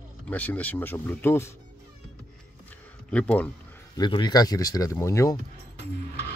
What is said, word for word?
με σύνδεση μέσω Bluetooth. Λοιπόν, λειτουργικά χειριστήρια τιμονιού.